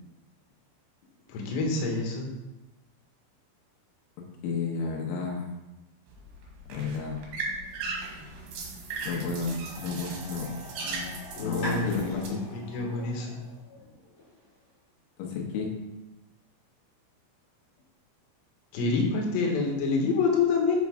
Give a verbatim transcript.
¿Por qué pensáis eso? Porque la verdad, la verdad, no puedo, no puedo, no, no, no, no, no. Me quedo con eso. Entonces, ¿qué? ¿Querís parte del, del equipo tú también?